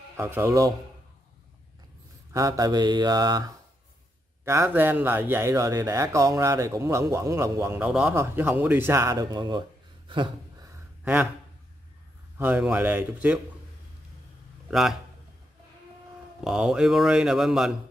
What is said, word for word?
thật sự luôn ha. Tại vì à, cá gen là vậy rồi thì đẻ con ra thì cũng lẫn quẩn lẫn quẩn đâu đó thôi, chứ không có đi xa được mọi người ha, hơi ngoài lề chút xíu. Rồi bộ Ivory này bên mình